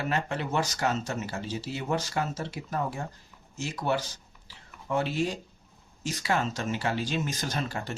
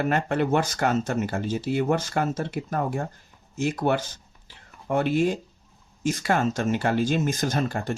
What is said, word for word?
करना है, पहले वर्ष का अंतर निकाल लीजिए। तो ये वर्ष का अंतर कितना हो गया, एक वर्ष, और ये इसका अंतर निकाल लीजिए मिश्रधन का। तो